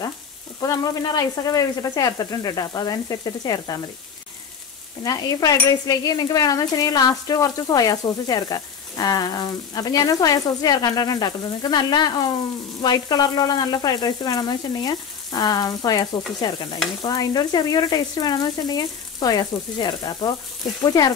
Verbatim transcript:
ഉപ്പ് നമ്മൾ പിന്നെ റൈസൊക്കെ വേവിച്ചപ്പോൾ ചേർത്തിട്ടുണ്ട് കേട്ടോ. അപ്പോൾ അതനുസരിച്ചിട്ട് ചേർത്താൽ മതി. പിന്നെ ഈ ഫ്രൈഡ് റൈസിലേക്ക് നിങ്ങൾക്ക് വേണമെന്ന് വെച്ചിട്ടുണ്ടെങ്കിൽ ലാസ്റ്റ് കുറച്ച് സോയാ സോസ് ചേർക്കാം. അപ്പം ഞാൻ സോയാ സോസ് ചേർക്കാണ്ടാണ് ഉണ്ടാക്കുന്നത്. നിങ്ങൾക്ക് നല്ല വൈറ്റ് കളറിലുള്ള നല്ല ഫ്രൈഡ് റൈസ് വേണമെന്ന് വെച്ചിട്ടുണ്ടെങ്കിൽ സോയാ സോസ് ചേർക്കണ്ട. ഇനിയിപ്പോൾ അതിൻ്റെ ഒരു ചെറിയൊരു ടേസ്റ്റ് വേണമെന്ന് വെച്ചിട്ടുണ്ടെങ്കിൽ സോയാ സോസ് ചേർക്കാം. അപ്പോൾ ഉപ്പ് ചേർക്കാം.